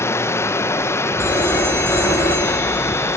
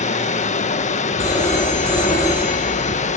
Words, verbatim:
(no speech)